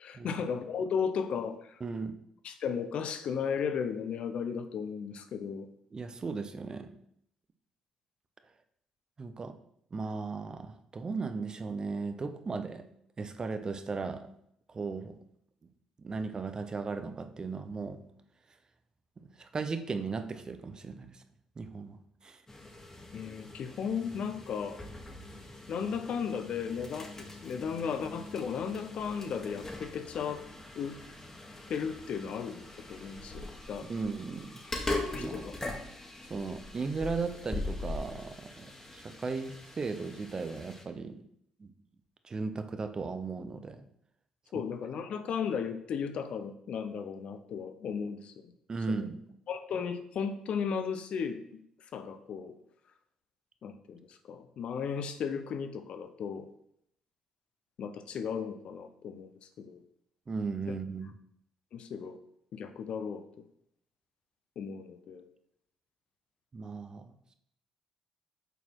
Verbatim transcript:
なんか暴動とかうん。来てもおかしくないレベルの値上がりだと思うんですけど、いや、そうですよね。なんか、まあ、どうなんでしょうね。どこまでエスカレートしたら、こう、何かが立ち上がるのかっていうのはもう、社会実験になってきてるかもしれないですね。日本は。うん、基本なんか、なんだかんだで値段、値段が上がってもなんだかんだでやっていけちゃうってるっていうのはあるんだと思うんですよ。じゃあ、うん。人が。その、インフラだったりとか、社会制度自体はやっぱり潤沢だとは思うので、そう、だからなんだかんだ言って豊かなんだろうなとは思うんですよ。うそのん。本当に、本当に貧しさがこう、なんていうんですか、蔓延してる国とかだと、また違うのかなと思うんですけど、うんうんうでん。むしろ逆だろうと思うので、まあ、